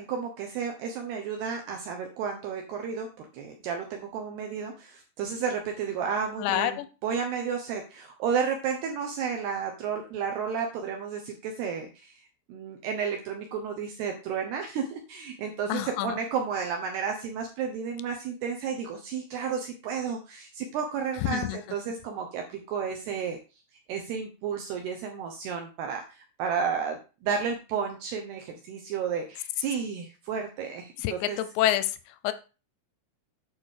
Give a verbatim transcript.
Como que ese eso me ayuda a saber cuánto he corrido, porque ya lo tengo como medido. Entonces, de repente digo: "Ah, muy bien, Claro. voy a medio set". O de repente, no sé, la trol la rola podríamos decir que se mm, en electrónico uno dice truena, entonces se Ajá. pone como de la manera así más prendida y más intensa, y digo: "Sí, claro, sí puedo, sí puedo correr más". Entonces, como que aplico ese ese impulso y esa emoción para para darle el punch en ejercicio de: "Sí, fuerte". Sí, que tú Entonces puedes. O